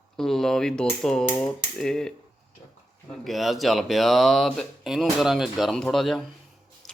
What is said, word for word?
ਲਓ ਵੀ ਦੋਸਤੋ ਇਹ ਗੈਸ ਚੱਲ ਪਿਆ ਤੇ ਇਹਨੂੰ ਕਰਾਂਗੇ ਗਰਮ ਥੋੜ੍ਹਾ ਜਿਹਾ।